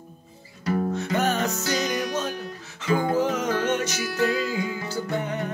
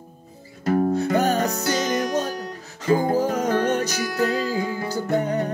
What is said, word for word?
I sit and wonder what she thinks about.